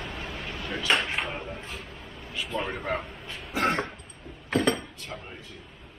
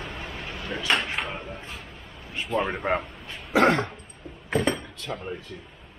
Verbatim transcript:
Don't so much further. I'm just worried about contaminating